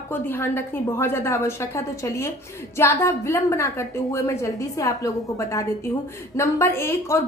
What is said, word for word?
आपको ध्यान रखनी बहुत ज्यादा आवश्यक है। तो चलिए ज्यादा विलंब ना करते हुए मैं जल्दी से आप लोगों को बता देती हूँ। नंबर एक और